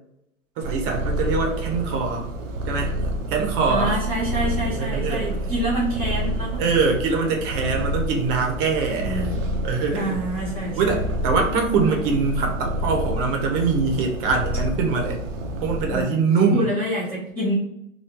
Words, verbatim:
ภาษาอีสานเขาจะเรียกว่าแค้นคอใช่ไหมแค้นคออ่าใช่ใช่ใช่ใช่ใช่กินแล้วมันแค้นมั้งเออกินแล้วมันจะแค้นมันต้องกินน้ำแก้เอออ่าใช่แต่แต่ว่าถ้าคุณมากินผัดตับเป้าผมแล้วมันจะไม่มีเหตุการณ์อย่างนั้นขึ้นมาเลยเพราะมันเป็นอะไรที่นุ่มแล้วก็อยากจะกิน